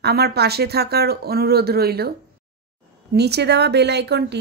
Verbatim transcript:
আমার পাশে থাকার অনুরোধ রইল। নিচে দেওয়া বেল আইকনটি